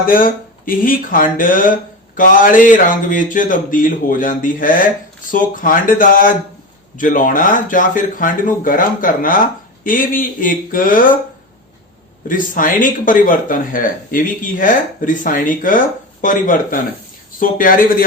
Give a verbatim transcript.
ਇਹੀ ਖੰਡ ਕਾਲੇ ਰੰਗ ਵਿੱਚ ਤਬਦੀਲ ਹੋ ਜਾਂਦੀ ਹੈ। ਸੋ ਖੰਡ ਦਾ ਜਲਾਉਣਾ ਜਾਂ ਫਿਰ ਖੰਡ ਨੂੰ ਗਰਮ ਕਰਨਾ ਇਹ ਵੀ ਇੱਕ ਰਸਾਇਣਿਕ ਪਰਿਵਰਤਨ ਹੈ। ਇਹ ਵੀ ਕੀ ਹੈ? ਰਸਾਇਣਿਕ ਪਰਿਵਰਤਨ। ਸੋ ਪਿਆਰੇ